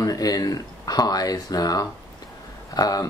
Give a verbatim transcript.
in highs now. Um,